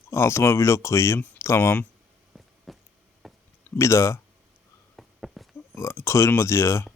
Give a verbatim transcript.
Altıma blok koyayım. Tamam. Bir daha. Koyulmadı ya.